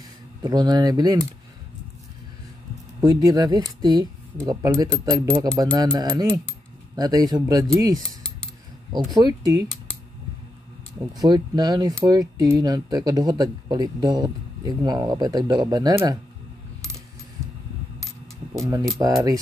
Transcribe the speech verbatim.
turunan na bilin. Pwede ra fifty, kapalit at tag duha ka banana ani. Natay sobra G's. Og forty, og forty na ani forty, natay kaduha tag palit duha, ig mao kapalit tag duha ka banana. Pumani Paris